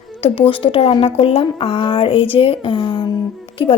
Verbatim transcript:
তো পোস্তটা রান্না করলাম আর এই যে কি বলে